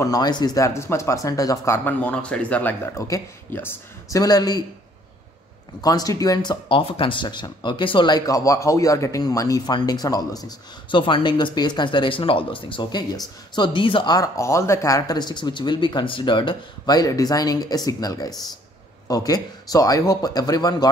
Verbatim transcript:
noise is there, this much percentage of carbon monoxide is there, like that. Okay, yes. Similarly, constituents of construction. Okay, so like uh, how you are getting money, fundings and all those things. So funding, the space consideration and all those things. Okay, yes. So these are all the characteristics which will be considered while designing a signal, guys. Okay, so I hope everyone got